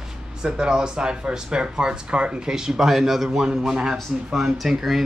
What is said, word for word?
Set that all aside for a spare parts cart in case you buy another one and want to have some fun tinkering